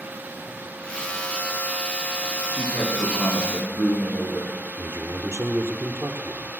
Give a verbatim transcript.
He kept the promise of brooding over it. You're doing something that's a contract.